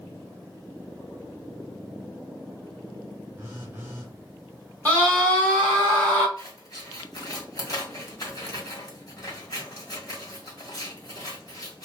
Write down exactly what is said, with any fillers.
(no speech)